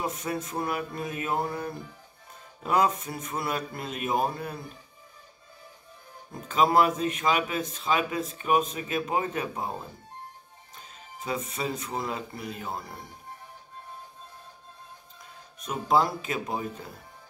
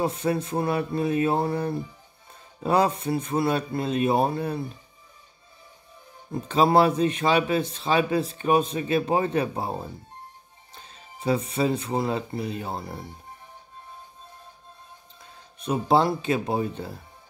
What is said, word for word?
fünfhundert Millionen. Ja, fünfhundert Millionen. Und kann man sich halbes, halbes große Gebäude bauen. Für fünfhundert Millionen. So Bankgebäude.